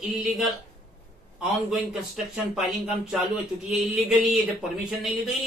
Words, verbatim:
illegal on going construction filing काम चालू है, क्योंकि ये इलीगली है, जब परमिशन नहीं ली तो